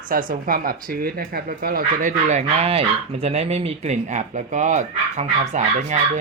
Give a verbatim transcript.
สะสมความอับชื้นนะครับแล้วก็เราจะได้ดูแลง่ายมันจะได้ไม่มีกลิ่นอับแล้วก็ทำความสะอาดได้ง่ายด้วย